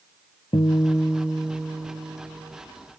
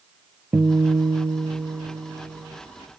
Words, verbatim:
(no speech)